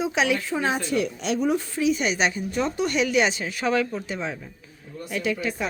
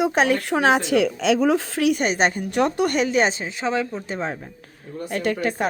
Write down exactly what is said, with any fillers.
তো কালেকশন আছে, এগুলো ফ্রি সাইজ, দেখেন যত হেলদি আছেন সবাই পড়তে পারবেন। এটা একটা কালার।